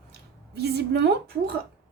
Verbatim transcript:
visiblement pour